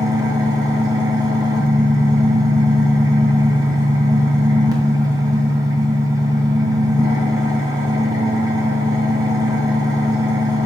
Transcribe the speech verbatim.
(no speech)